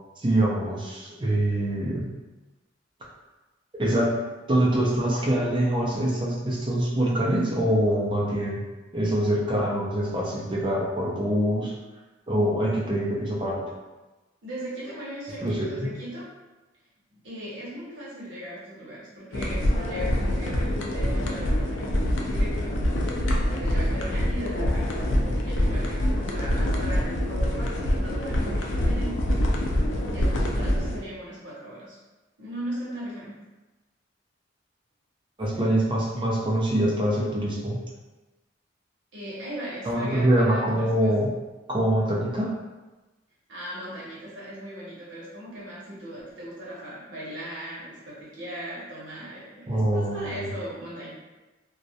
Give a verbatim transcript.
si digamos, eh, esa, donde tú estás queda lejos estas, estos volcanes o más bien eh, son cercanos, es fácil llegar por bus o hay que pedir permiso para la explosión. Desde Quito, eh, es muy fácil llegar a estos lugares porque solo llegas en avión desde, directo desde la colonia y desde acá. Y pues a, a Salar es todo fácil, no dura ni hora y media. Entonces serían unas cuatro horas. No, no está tan lejano. Las playas más, más conocidas para hacer turismo. Eh, hay varias, Ah, y se paga, llama paga tres como, pesos. como montañita. Ah, Montañita está, es muy bonito, pero es como que más si tú, a ti te gusta la farra, bailar, discotequear, tomar, eh, es más O para eso, Montaña.